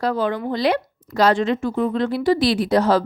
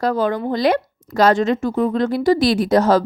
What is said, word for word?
হালকা গরম হলে গাজরের টুকরোগুলো কিন্তু দিয়ে দিতে হবে।